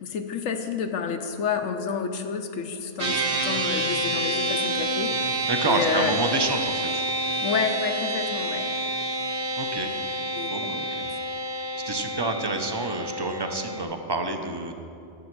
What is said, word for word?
c'est plus facile de parler de soi en faisant autre chose que juste en discutant euh, de ses envies face au café. D'accord, Et c'est un moment euh, d'échange en fait. ouais, ouais, complètement, ouais. Ok, bon, bah, ok. C'était super intéressant. euh, Je te remercie de m'avoir parlé de,